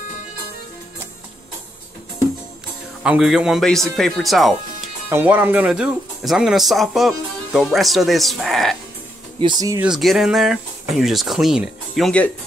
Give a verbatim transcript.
I'm gonna get one basic paper towel. And what I'm gonna do is I'm gonna sop up the rest of this fat. You see, you just get in there and you just clean it. You don't get